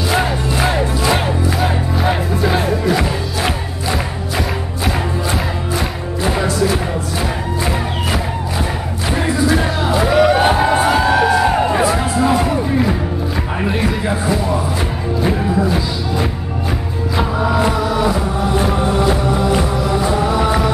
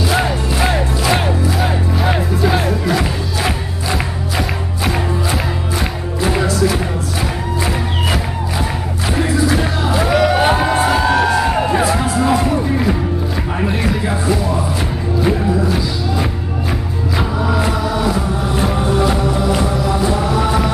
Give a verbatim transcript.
Ein riesiger Chor.